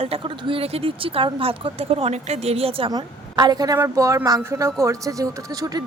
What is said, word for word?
চালটা করে ধুয়ে রেখে দিচ্ছি, কারণ ভাত করতে এখন অনেকটাই দেরি আছে আমার। আর এখানে আমার বর মাংসটাও করছে, যেহেতু ছুটির